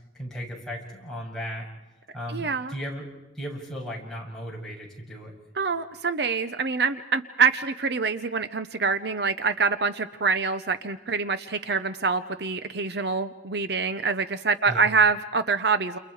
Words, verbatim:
can take effect on that. Um, Yeah. do you ever do you ever feel like not motivated to do it? Oh, some days. I mean, I'm I'm actually pretty lazy when it comes to gardening. Like I've got a bunch of perennials that can pretty much take care of themselves with the occasional weeding, as I just said, but I Yeah. have other hobbies